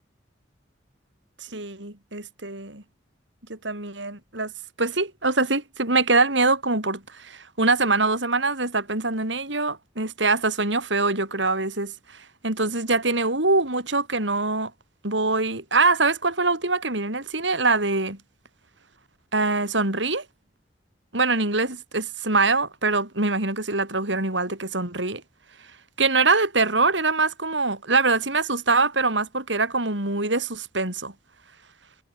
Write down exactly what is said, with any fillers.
Sí, este, yo también las, pues sí, o sea, sí, sí, me queda el miedo como por una semana o dos semanas de estar pensando en ello, este, hasta sueño feo, yo creo a veces. Entonces ya tiene, uh, mucho que no voy. Ah, ¿sabes cuál fue la última que miré en el cine? La de eh, Sonríe. Bueno, en inglés es, es Smile, pero me imagino que sí la tradujeron igual de que Sonríe. Que no era de terror, era más como, la verdad sí me asustaba, pero más porque era como muy de suspenso.